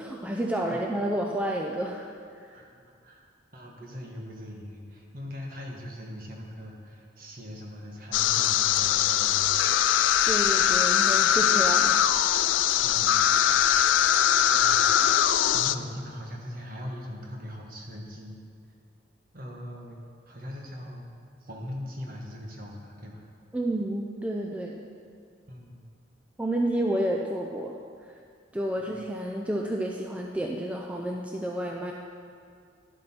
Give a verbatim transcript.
我还去找人家帮他给我换一个。啊，不至于不至于，应该他也就是你写那个写什么的才。对对对，应该是这样。然后我记得好像之前还有一种特别好吃的鸡，呃，好像是叫黄焖鸡吧，是这个叫法，对吧？嗯，对对对，嗯，黄焖鸡我也做过，就我之前就特别喜欢点这个黄焖鸡的外卖。